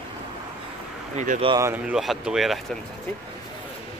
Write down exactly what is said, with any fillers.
دابا نعمل واحد الدويره حتى لتحتي.